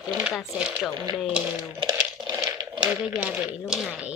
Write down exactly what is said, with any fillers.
Chúng ta sẽ trộn đều. Đây cái gia vị lúc nãy